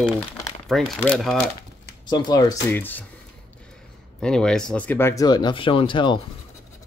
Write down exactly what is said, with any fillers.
Frank's Red Hot sunflower seeds. Anyways, let's get back to it. Enough show and tell.